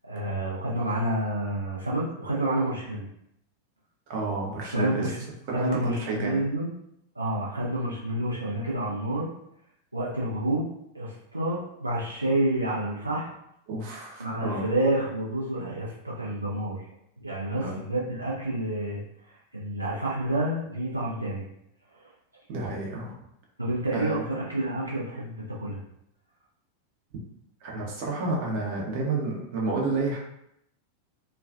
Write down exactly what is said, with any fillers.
آآ وخدنا معانا سمك وخدنا معانا مارشميلو. آه مارشميلو تمام وش لسه كل خدنا حتة الفايتاني. مارشميلو آه خدنا مارشميلو وشويناه كده على النار وقت الغروب يا اسطى مع الشاي على الفحم أوف مع آه. الفراخ والرز بقى يا اسطى كان دمار. يعني بس آه. بجد الأكل اللي على الفحم ده ليه طعم تاني. دي حقيقة. طب أنت إيه آه. أكتر أكلة أكلة بتحب تاكلها؟ أنا الصراحة أنا دايما لما أقول لأي